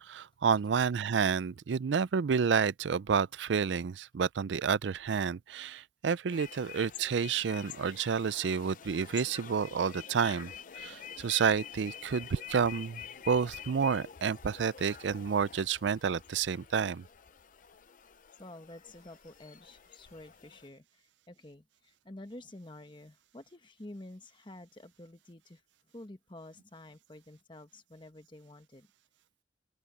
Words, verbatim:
On one hand, you'd never be lied to about feelings, but on the other hand, every little irritation or jealousy would be visible all the time. Society could become both more empathetic and more judgmental at the same time. Well, that's a double edged sword for sure. Okay, another scenario. What if humans had the ability to fully pause time for themselves whenever they wanted?